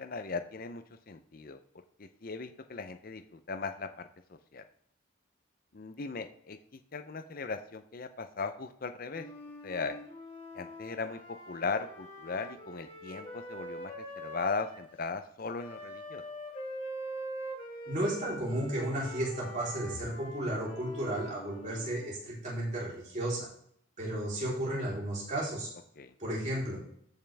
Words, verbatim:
de Navidad tienen mucho sentido, porque sí he visto que la gente disfruta más la parte social. Mm, Dime, ¿existe alguna celebración que haya pasado justo al revés? O sea, que antes era muy popular o cultural y con el tiempo se volvió más reservada o centrada solo en lo religioso. No es tan común que una fiesta pase de ser popular o cultural a volverse estrictamente religiosa, pero sí ocurre en algunos casos. Ok. Por ejemplo,